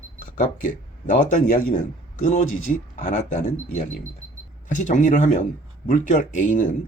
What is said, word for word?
가깝게 나왔다는 이야기는 끊어지지 않았다는 이야기입니다. 다시 정리를 하면 물결 A는